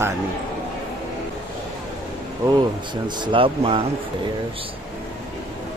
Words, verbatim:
Ani. Oh, since love month, fairs.